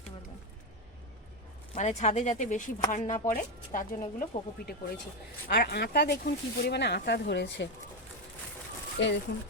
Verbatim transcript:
মানে ছাদে যাতে বেশি ভার না পড়ে তার জন্য এগুলো কোকোপিটে করেছি। আর আতা দেখুন কি পরিমাণে আতা ধরেছে, এই দেখুন